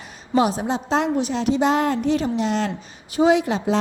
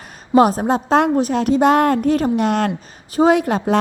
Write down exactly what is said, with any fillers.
เหมาะสำหรับตั้งบูชาที่บ้านที่ทำงานช่วยกลับล้าง